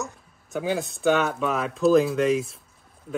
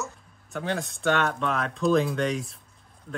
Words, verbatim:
So I'm going to start by pulling these